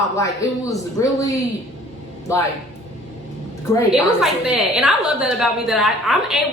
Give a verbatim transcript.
Like, it was really, like, great. It honestly. was like that. And I love that about me, that I, I'm able